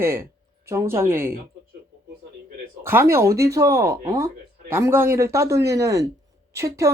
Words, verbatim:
정상회의. 감히 어디서 어? 남강이를 따돌리는 최태원